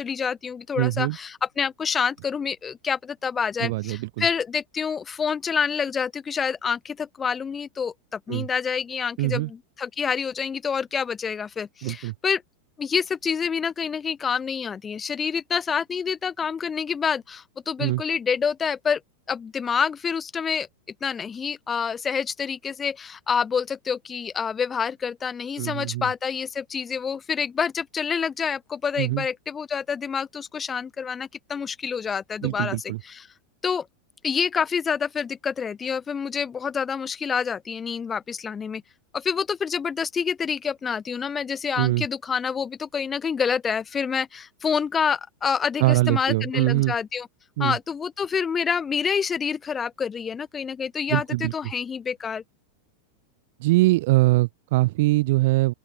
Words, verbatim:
चली जाती हूँ कि हुँ, थोड़ा-सा हुँ। अपने आप को शांत करूँ, मे अ, क्या पता तब आ जाए। तब आ जाए, बिल्कुल। फिर देखती हूँ फ़ोन चलाने लग जाती हूँ कि शायद आँखें थकवा लूँगी तो तब हुँ। नींद आ जाएगी, आँखें हुँ, जब हुँ। थकी-हारी हो जाएँगी तो और क्या बचेगा फिर। बिल्कुल। पर ये सब चीज़ें भी ना कहीं न कहीं काम नहीं आती हैं। शरीर इतना साथ नहीं देता काम करने के बाद, वो तो हुँ। बिल्कुल ही डेड होता है, पर अब दिमाग फिर उस समय इतना नहीं अ, सहज तरीके से आप बोल सकते हो कि अ, व्यवहार करता, नहीं हुँ, हुँ, समझ हुँ। पाता ये सब चीज़ें। वो फिर एक बार जब चलने लग जाए, आपको पता है हुँ, एक हुँ। बार एक्टिव हो जाता है दिमाग, तो उसको शांत करवाना कितना मुश्किल हो जाता है बिल्कुल, दोबारा से। बिल्कुल। तो ये काफ़ी ज़्यादा फिर दिक्कत रहती है और फिर मुझे बहुत ज़्यादा मुश्किल आ जाती है नींद वापस लाने में। और फिर वो तो फिर ज़बरदस्ती के तरीके अपनाती हूँ ना मैं, जैसे हुँ, हुँ। आँखें दुखाना, वो भी तो कहीं न कहीं गलत है। फिर मैं फ़ोन का अ, अधिक सहारा लेते इस्तेमाल हो। करने हुँ, लग हुँ। जाती हूँ। हुँ। हाँ, तो वो तो फिर मेरा मेरा ही शरीर खराब कर रही है ना कहीं न कहीं, तो ये बिल्कुल, आदतें तो बिल्कुल। हैं ही बेकार। जी अ, काफ़ी जो है